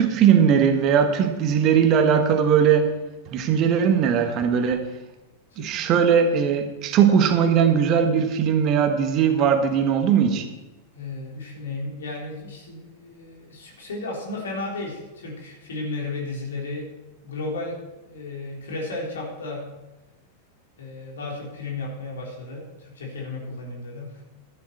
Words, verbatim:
Türk filmleri veya Türk dizileriyle alakalı böyle düşüncelerin neler? Hani böyle şöyle e, çok hoşuma giden güzel bir film veya dizi var dediğin oldu mu hiç? Ee, düşüneyim. Yani işte, e, Sükseli aslında fena değil. Türk filmleri ve dizileri global, e, küresel çapta e, daha çok prim yapmaya başladı. Türkçe kelime kullanayım dedim.